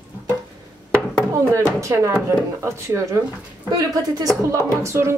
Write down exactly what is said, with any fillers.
Onları da kenarlarına atıyorum. Böyle patates kullanmak zorunda